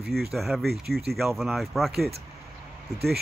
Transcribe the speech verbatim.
We've used a heavy duty galvanized bracket. The dish